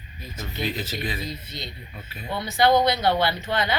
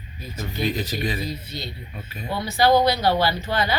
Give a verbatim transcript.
Edgegere. Okay. Omusawo we nga wa mitwala